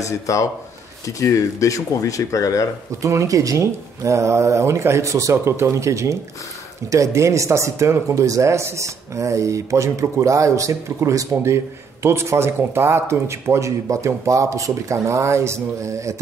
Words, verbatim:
e tal. Que, que deixa um convite aí pra galera. Eu tô no LinkedIn, é a única rede social que eu tenho é o LinkedIn. Então é Denis Tacitano com dois S, né, e pode me procurar, eu sempre procuro responder todos que fazem contato, a gente pode bater um papo sobre canais, é, é